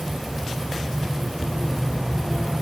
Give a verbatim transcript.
(no speech)